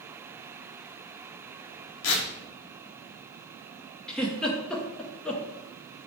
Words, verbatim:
(no speech)